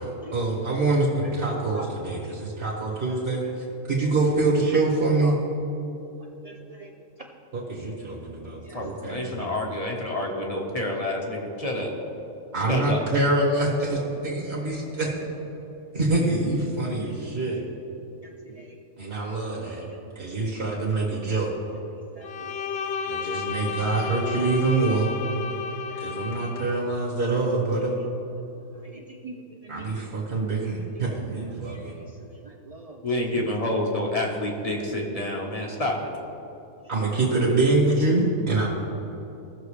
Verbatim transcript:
Uh, I'm on the tacos today because it's Taco Tuesday. Could you go fill the show for me? What is you talking about? I ain't finna argue. I ain't finna argue with no paralyzed nigga. Shut up. I'm Shut not up. paralyzed. Nigga, I mean, nigga, you funny as shit. And I love that because you tried to make a joke. And just make God hurt you even more. Because I'm not paralyzed at all, brother. I be fucking big. We ain't giving hoes no athlete dick sit down, man. Stop it. I'm gonna keep it a being with you, and I